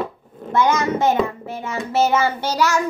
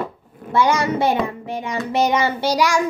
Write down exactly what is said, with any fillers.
Baram, beram, beram, beram, beram.